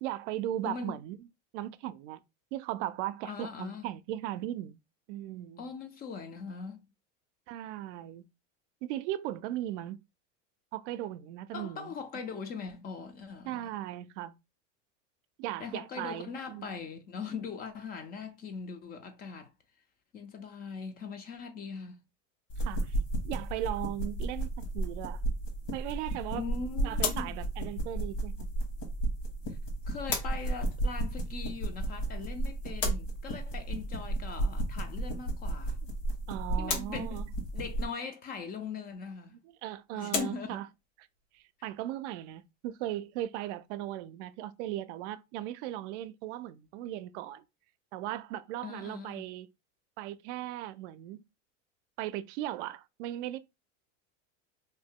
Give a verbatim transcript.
อยากไปดูแบโอ้มันบเหมือนน้ำแข็งอะที่เขาแบบว่าแกะอ๋อสลักอ๋อน้ำแข็งที่ฮาร์บินอืมอ๋อมันสวยนะใช่จริงๆที่ญี่ปุ่นก็มีมั้งฮอกไกโดอย่างเงี้ยน่าจะมีต้องต้องฮอกไกโดใช่ไหมอ๋ออ่าใช่ค่ะอยากแต่ฮอยากไปอกไกโดก็น่าไปเนาะดูอาหารน่ากินดูแบบอากาศเย็นสบายธรรมชาติดีค่ะค่ะอยากไปลองเล่นสกีด้วยไม่ไม่แน่ใจว่าอืมาเป็นสายแบบม แอดเวนเจอร์นี้ใช่ไหมคะเคยไปลานสกีอยู่นะคะแต่เล่นไม่เป็นก็เลยไปเอนจอยกับฐานเลื่อนมากกว่าอ๋อที่มันเป็นเด็กน้อยไถลงเนินนะคะ เออเออค่ะ ป่านก็มือใหม่นะคือเคยเคยไปแบบสโนว์อะไรอย่างนี้มาที่ออสเตรเลียแต่ว่ายังไม่เคยลองเล่นเพราะว่าเหมือนต้องเรียนก่อนแต่ว่าแบบรอบอ่าอ่านั้นเราไปไปแค่เหมือนไปไปเที่ยวอ่ะไม่ไม่ได้